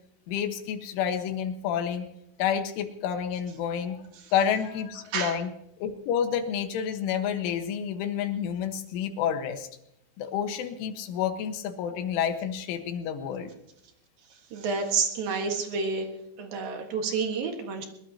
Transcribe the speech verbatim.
Waves keeps rising and falling, tides keep coming and going, current keeps flowing. It shows that nature is never lazy even when humans sleep or rest. The ocean keeps working, supporting life and shaping the world. That's nice way the, to see it. One